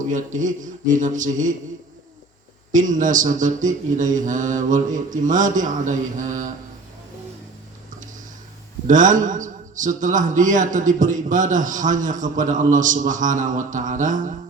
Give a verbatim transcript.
ru'yatihi li nafsihi bin nasabati ilaiha wal i'timadi 'alaiha. Dan setelah dia tadi beribadah hanya kepada Allah Subhanahu wa taala,